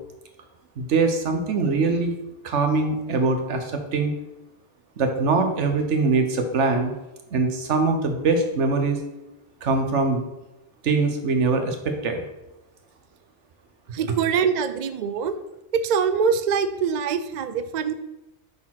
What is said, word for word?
There's something really calming about accepting that not everything needs a plan, and some of the best memories come from things we never expected. I couldn't agree more. It's almost like life has a fun